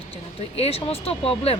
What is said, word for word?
হচ্ছে না। তো এই সমস্ত প্রবলেম